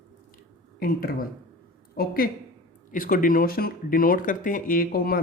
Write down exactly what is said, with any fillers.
Interval. Okay, इसको डिनोशन denote करते हैं ए कोमा